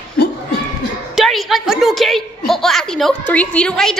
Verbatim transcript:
Dirty, like Nuki. Oh, actually, no, three feet away.